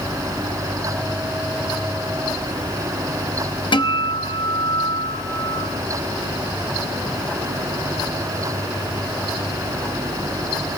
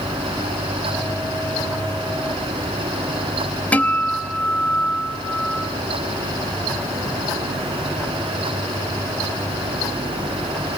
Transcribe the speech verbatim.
(no speech)